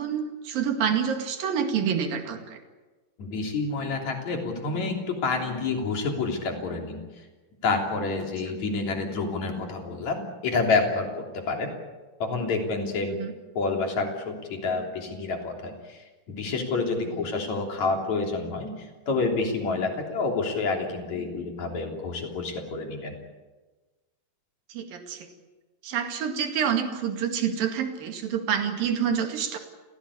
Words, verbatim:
এখন শুধু পানি যথেষ্ট নাকি ভিনেগার দরকার? বেশি ময়লা থাকলে প্রথমে একটু পানি দিয়ে ঘষে পরিষ্কার করে নিন। তারপরে যে আচ্ছা। ভিনেগারের দ্রবণের কথা বললাম, এটা ব্যবহার করতে পারেন। তখন দেখবেন যে হুম। ফল বা শাকসবজিটা বেশি নিরাপদ হয়। বিশেষ করে যদি খোসাসহ খাওয়ার প্রয়োজন হয়, তবে বেশি ময়লা থাকলে অবশ্যই আগে কিন্তু এইগুলি ভাবে ঘষে পরিষ্কার করে নিবেন। ঠিক আছে। শাকসবজিতে অনেক ক্ষুদ্র ছিদ্র থাকলে শুধু পানি দিয়ে ধোয়া যথেষ্ট?